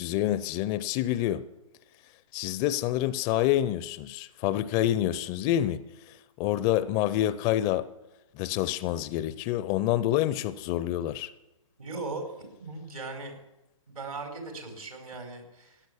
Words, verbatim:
Üst düzey yöneticilerin hepsi biliyor. Siz de sanırım sahaya iniyorsunuz. Fabrikaya iniyorsunuz değil mi? Orada mavi yakayla da çalışmanız gerekiyor. Ondan dolayı mı çok zorluyorlar? Yo, yani ben Ar-Ge'de çalışıyorum. Yani